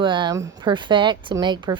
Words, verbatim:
um, perfect, to make perfect.